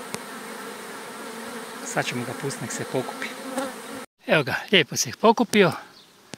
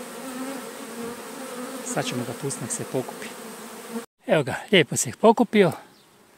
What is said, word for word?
Sad ćemo ga pustiti nek se pokupi. Evo ga, lijepo se pokupio.